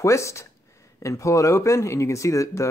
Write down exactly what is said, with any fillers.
twist and pull it open, and you can see the, the